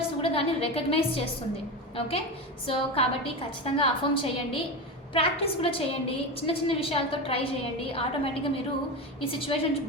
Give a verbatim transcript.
కూడా దాన్ని రికగ్నైజ్ చేస్తుంది. ఓకే, సో కాబట్టి ఖచ్చితంగా అఫర్మ్ చేయండి, ప్రాక్టీస్ కూడా చేయండి, చిన్న చిన్న విషయాలతో ట్రై చేయండి. ఆటోమేటిక్గా మీరు ఈ సిచ్యువేషన్